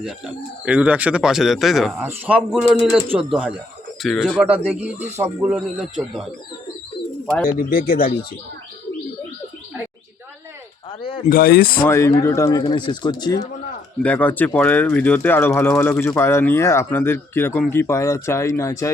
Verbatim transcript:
এই দুটো একসাথে পাঁচ হাজার তাই তো? আর সবগুলো নিলে চোদ্দো হাজার। ঠিক আছে, যে কটা দেখিয়েছি সবগুলো নিলে চোদ্দো হাজার। বেঁকে দাঁড়িয়েছে। গাইস এই ভিডিওটা আমি এখানে শেষ করছি। দেখা হচ্ছে পরের ভিডিওতে আরও ভালো ভালো কিছু পায়রা নিয়ে। আপনাদের কীরকম কী পায়রা চাই না চাই